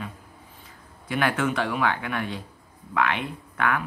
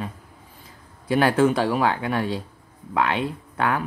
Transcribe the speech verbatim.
cái này tương tự các bạn, cái này là gì bảy tám